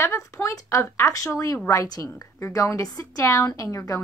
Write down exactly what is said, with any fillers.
Seventh point of actually writing. You're going to sit down and you're going